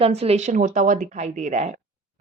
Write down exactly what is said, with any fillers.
Consolation होता हुआ दिखाई दे रहा है।